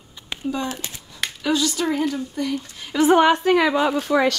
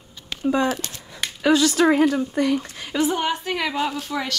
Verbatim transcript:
but it was just a random thing. It was the last thing I bought before I